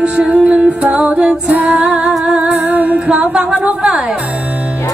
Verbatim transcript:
ฉันนั้นเฝ้าแต่ทางขอฟังกันทุกหน่อย